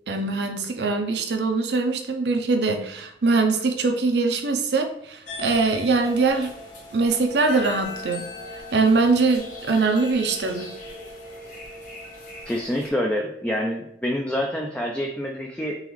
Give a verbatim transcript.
Yani mühendislik önemli bir iş dalı olduğunu söylemiştim. Bir ülkede mühendislik çok iyi gelişmişse e, yani diğer meslekler de rahatlıyor. Yani bence önemli bir iş dalı. Kesinlikle öyle. Yani benim zaten tercih etmedeki